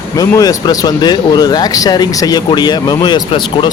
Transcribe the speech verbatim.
MEMU express வந்து ஒரு rack sharing செய்யக்கூடிய மெமு எக்ஸ்பிரஸ் கூட